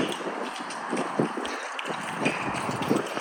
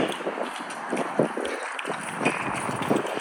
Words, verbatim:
(no speech)